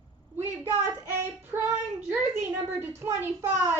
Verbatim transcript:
We've got a prime jersey number to twenty-five.